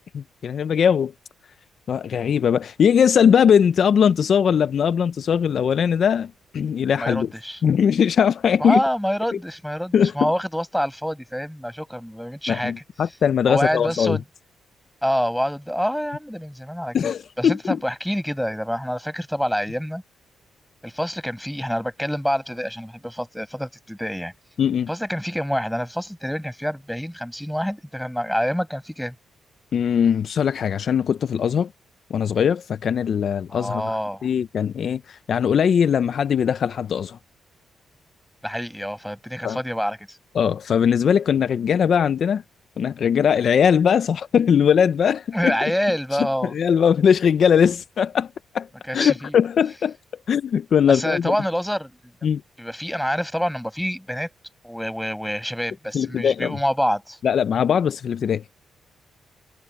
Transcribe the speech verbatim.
يعني بجاوب. غريبة بقى، يجي يسأل بقى بنت أبلة انتصار ولا ابن أبلة انتصار الأولاني ده يلاقي ما حلوف. يردش. مش عارف إيه. ما ما يردش ما يردش ما هو واخد واسطة على الفاضي، فاهم؟ ما شكرا، ما بيعملش حاجة. حتى هو المدرسة فيها قاعد بس قد... وسايط. اه وقعد قد- اه يا عم، ده من زمان على كده. بس انت طب احكي لي كده، طب احنا، انا فاكر طبعا على ايامنا الفصل كان فيه، احنا، انا بتكلم بقى على ابتدائي عشان انا بحب الفصل- فترة ابتدائي يعني. م- م. الفصل كان فيه كام واحد؟ انا الفصل تقريبا كان فيه أربعين خمسين واحد، انت كان على ايامك كان فيه كام؟ م، بص أقول لك حاجة، عشان أنا كنت في الأزهر وأنا صغير، فكان ال- الأزهر اه عندي كان إيه، يعني قليل لما حد بيدخل حد أزهر. ده حقيقي، اه فالدنيا كانت ف- فاضية بقى على كده. اه فبالنسبة لي كنا رجالة بقى، عندنا كنا رجالة، العيال بقى صح الولاد بقى. عيال بقى اه. العيال بقى مش رجالة لسه. ما كانش فيه. كنا بس بتاع ده. طبعا الازهر م. بيبقى فيه، انا عارف طبعا إن بيبقى فيه بنات و... و... وشباب، في بس مش الابتدائي بيبقوا اه. مع بعض. لا لا، مع بعض بس في الابتدائي.